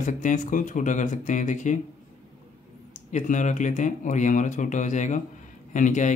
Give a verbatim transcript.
सकते हैं, इसको छोटा कर सकते हैं। देखिए इतना रख लेते हैं और ये हमारा छोटा हो जाएगा, यानी कि